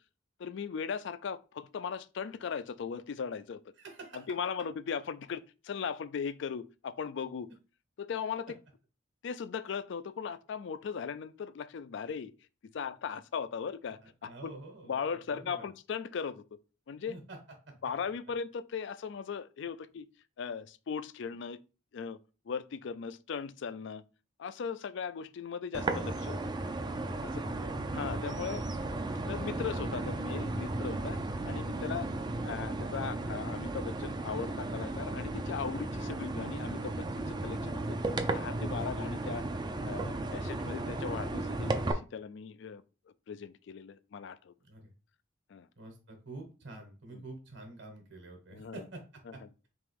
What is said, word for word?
तर मी वेड्यासारखा फक्त मला स्टंट करायचं होतं, वरती चढायचं होतं. आणि ती मला म्हणत होती, "आपण तिकडे चल ना, आपण ते हे करू, आपण बघू." तर तेव्हा मला ते ते सुद्धा कळत नव्हतं. पण आता मोठं झाल्यानंतर लक्षात येतं, "अरे, तिचा अर्थ असा होता बरं का." हो, आपण हो. अगदी बाळवटसारखं आपण बरोबर. स्टंट करत होतो. म्हणजे बारावी पर्यंत ते असं माझं हे होतं, की अ, स्पोर्ट्स खेळणं, अ, वरती करणं, स्टंट चालणं, असं सगळ्या गोष्टींमध्ये जास्त लक्ष होतं. असं हां, त्यामुळे तर मित्रच होता तो. मी एक मित्र होता आणि मी त्याला अ, त्याचा अ, अमिताभ बच्चन आवडता कलाकार आणि त्याच्या आवडीची सगळी गाणी अमिताभ बच्चनचं कलेक्शन होतं. दहा ते बारा गाणी त्या अ, कॅसेटमध्ये त्याच्या वाढदिवसाच्या त्याला मी अ, प्रेझेंट केलेलं मला आठवतं. अरे! हां. मस्त. खूप छान. तुम्ही खूप छान काम केले होते. हां. हां, हां.